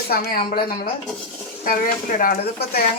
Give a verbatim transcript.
സമയമാകുമ്പോഴേ നമ്മൾ കറിവേപ്പില ഇടാവുള്ളൂ. ഇതിപ്പോൾ തേങ്ങ